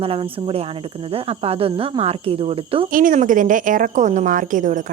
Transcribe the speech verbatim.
അലവൻസും കൂടെയാണ് എടുക്കുന്നത്. അപ്പോൾ അതൊന്ന് മാർക്ക് ചെയ്ത് കൊടുത്തു. ഇനി നമുക്കിതിൻ്റെ ഇറക്കം ഒന്ന് മാർക്ക് ചെയ്ത് കൊടുക്കണം.